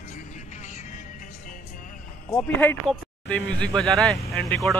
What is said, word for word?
copyright copy music बजा रहा है एंड रिकॉर्ड